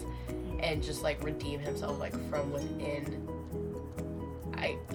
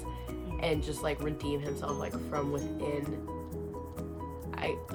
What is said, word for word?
and just like redeem himself like from within. I